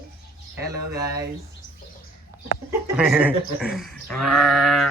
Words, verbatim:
Hello guys.